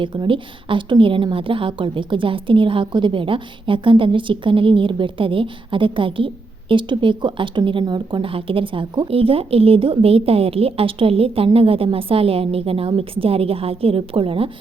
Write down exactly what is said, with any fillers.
ಬೇಕು ನೋಡಿ ಅಷ್ಟು ನೀರನ್ನು ಮಾತ್ರ ಹಾಕ್ಕೊಳ್ಬೇಕು. ಜಾಸ್ತಿ ನೀರು ಹಾಕೋದು ಬೇಡ, ಯಾಕಂತಂದರೆ ಚಿಕನಲ್ಲಿ ನೀರು ಬಿಡ್ತದೆ. ಅದಕ್ಕಾಗಿ ಎಷ್ಟು ಬೇಕು ಅಷ್ಟು ನೀರನ್ನು ನೋಡ್ಕೊಂಡು ಹಾಕಿದರೆ ಸಾಕು. ಈಗ ಇಲ್ಲಿದು ಬೇಯ್ತಾ ಇರಲಿ, ಅಷ್ಟರಲ್ಲಿ ತಣ್ಣಗಾದ ಮಸಾಲೆಯನ್ನು ಈಗ ನಾವು ಮಿಕ್ಸ್ ಜಾರಿಗೆ ಹಾಕಿ ರುಬ್ಕೊಳ್ಳೋಣ.